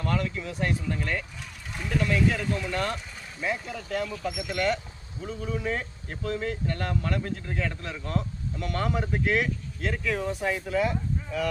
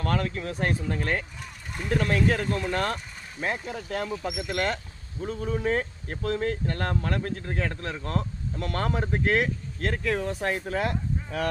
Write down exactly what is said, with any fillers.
வாழவைக்கும் விவசாய சொந்தங்களே, இன்று நம்ம எங்கே இருக்கோம்னா மேக்கரை டேம்பு பக்கத்தில் குழு குழுன்னு எப்போதுமே நல்லா மழை பெஞ்சிட்டு இருக்க இடத்துல இருக்கோம். நம்ம மாமரத்துக்கு இயற்கை விவசாயத்தில்